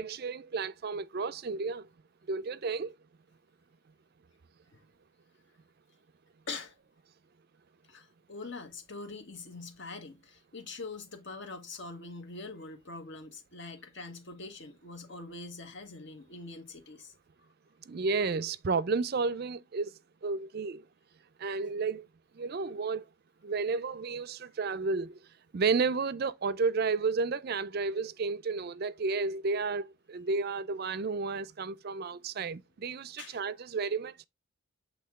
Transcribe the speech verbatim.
sharing platform across India, don't you think? Ola story is inspiring. It shows the power of solving real world problems like transportation was always a hassle in Indian cities. Yes, problem solving is a key. And like, you know what, whenever we used to travel, whenever the auto drivers and the cab drivers came to know that yes, they are they are the one who has come from outside, they used to charge us very much